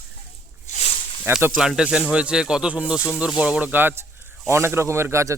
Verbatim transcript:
এত প্লান্টেশন হয়েছে, কত সুন্দর সুন্দর বড় বড় গাছ, অনেক রকমের গাছ